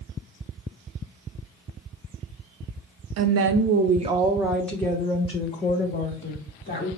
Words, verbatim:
And then will we all ride together unto the court of Arthur, that we